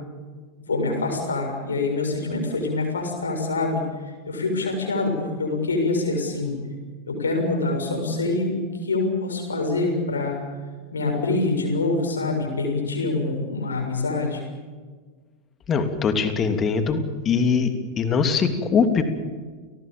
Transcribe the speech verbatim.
vou me afastar. E aí meu sentimento foi de me afastar, sabe? Eu fico chateado porque eu não queria ser assim. Eu quero mudar, eu só não sei o que eu posso fazer para me abrir de novo, sabe? Me permitir um- uma amizade. Não, estou te entendendo e, e não se culpe